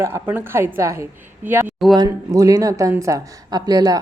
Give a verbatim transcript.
आपण खायचा आहे। या भगवान भोलेनाथांचा आपल्याला